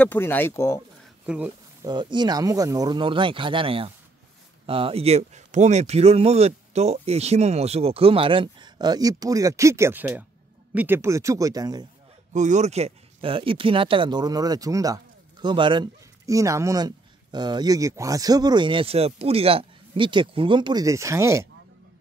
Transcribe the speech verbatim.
풀이 나 있고, 그리고 어, 이 나무가 노릇노릇하게 가잖아요. 어, 이게 봄에 비를 먹어도 힘을 못 쓰고, 그 말은 어, 이 뿌리가 깊게 없어요. 밑에 뿌리가 죽고 있다는 거예요. 그리고 요렇게 어, 잎이 났다가 노릇노릇하게 죽는다. 그 말은 이 나무는 어, 여기 과습으로 인해서 뿌리가 밑에 굵은 뿌리들이 상해요.